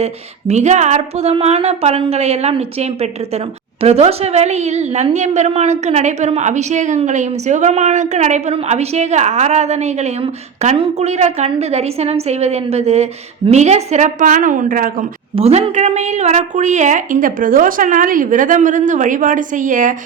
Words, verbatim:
மிக அற்புதமான பலன்களை எல்லாம் நிச்சயம் பெற்றுத்தரும். பிரதோஷ வேளையில் நந்தியம்பெருமானுக்கு நடைபெறும் அபிஷேகங்களையும் சிவபெருமானுக்கு நடைபெறும் அபிஷேக ஆராதனைகளையும் கண்குளிர கண்டு தரிசனம் செய்வது என்பது மிக சிறப்பான ஒன்றாகும். புதன்கிழமையில் வரக்கூடிய இந்த பிரதோஷ நாளில் விரதமிருந்து வழிபாடு செய்ய